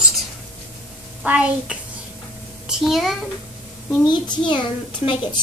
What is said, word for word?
like ten. We need ten to make it